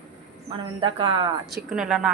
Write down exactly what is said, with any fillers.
మనం ఇందాక చికెన్ ఎలా